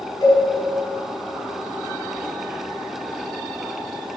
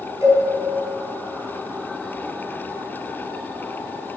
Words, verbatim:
(no speech)